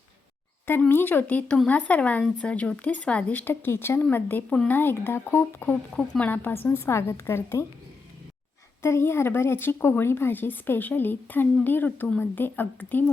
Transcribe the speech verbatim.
तर मी ज्योती तुम्हा सर्वांचं ज्योती स्वादिष्ट किचनमध्ये पुन्हा एकदा खूप खूप खूप मनापासून स्वागत करते। तर ही हरभऱ्याची कोहळी भाजी स्पेशली थंडी ऋतूमध्ये अगदी